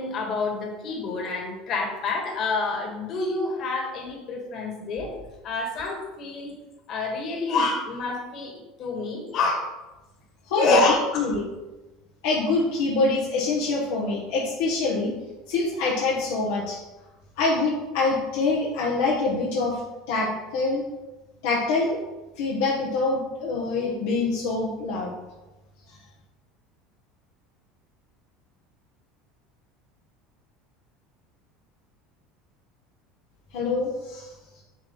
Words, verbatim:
about the keyboard and trackpad. Uh, do you have any preference there? Uh, some feel uh, really murky to me. Oh, definitely. A good keyboard is essential for me, especially since I type so much. I would I take I like a bit of tactile tactile feedback without uh, it being so loud. Hello.